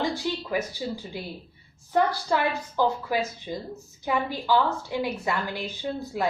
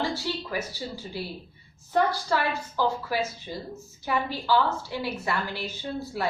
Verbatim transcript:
Biology question today. Such types of questions can be asked in examinations like